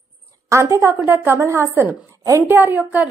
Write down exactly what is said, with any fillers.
అంతేకాకుండా కమల్ హాసన్ ఎన్టీఆర్ యొక్క